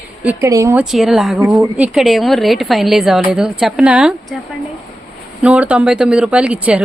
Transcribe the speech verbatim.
ఇక్కడేమో చీరలు ఆగవు, ఇక్కడేమో రేటు ఫైనలైజ్ అవ్వలేదు. చెప్పనా? చెప్పండి. నూట తొంభై తొమ్మిది రూపాయలకి ఇచ్చారు.